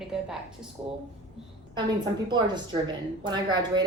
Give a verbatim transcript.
to go back to school? I mean, some people are just driven. When I graduated,